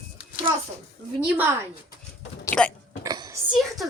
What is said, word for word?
Просто, внимание. Всі, хто